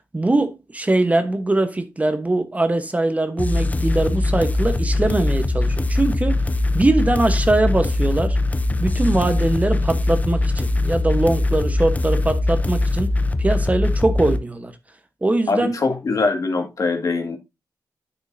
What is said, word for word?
Bu şeyler, bu grafikler, bu R S I'lar, bu M A C D'ler, bu cycle'lar işlememeye çalışıyor. Çünkü birden aşağıya basıyorlar. Bütün vadelileri patlatmak için ya da longları, shortları patlatmak için piyasayla çok oynuyorlar. O yüzden Abi çok güzel bir noktaya değin.